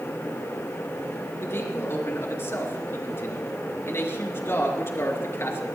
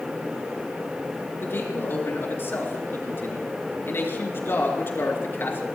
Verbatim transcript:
The gate will open of itself, he continued, and a huge dog which guards the castle